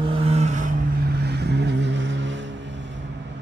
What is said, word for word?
(no speech)